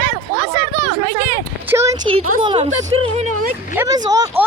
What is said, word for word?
Challenge YouTube olamız. Evet, o